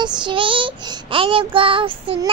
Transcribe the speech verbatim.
Sri and it goes to